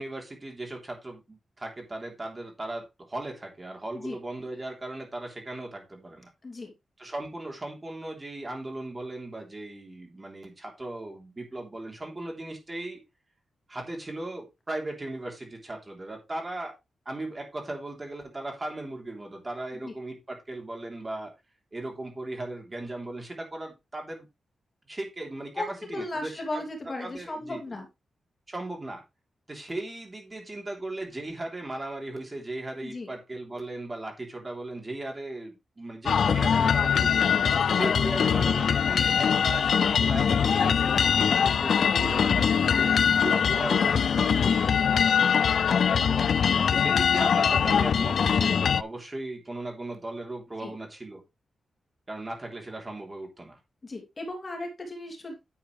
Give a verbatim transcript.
ইউনিভার্সিটির যেসব ছাত্র থাকে তাদের তাদের তারা হলে থাকে। আর হলগুলো জি। বন্ধ হয়ে যাওয়ার কারণে তারা সেখানেও থাকতে পারে না। জি। তো সম্পূর্ণ সম্পূর্ণ যেই আন্দোলন বলেন বা যেই মানে ছাত্র বিপ্লব বলেন, সম্পূর্ণ জিনিসটাই হাতে ছিল প্রাইভেট ইউনিভার্সিটির ছাত্রদের। আর তারা আমি এক কথায় বলতে গেলে তারা ফার্মের মুরগির মতো। তারা জি। এরকম ইট-পাটকেল বলেন বা এরকম পরিহারের গ্যাঞ্জাম বলেন, সেটা করার তাদের সে কে মানে ক্যাপাসিটি পসিবল নেই। না তাদের আসলে বলা যেতে পারে যে তাদের জি, সম্ভব না। সম্ভব না। তো সেই দিক দিয়ে চিন্তা করলে যেই হারে মারামারি হইছে, যেই হারে জি। ইট-পাটকেল বলেন বা লাঠিসোঁটা বলেন, যেই হারে মানে যেই পরিহারে মারামারি হইছে, সেই পরিহারে মারামারি অবশ্যই কোন না কোন দলেরও জি। প্রভাবনা ছিল। কারণ না থাকলে সেটা সম্ভব হয়ে উঠত না। জি, এবং আরেকটা জিনিস য